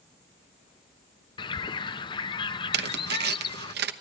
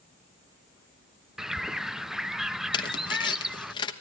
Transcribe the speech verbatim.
(no speech)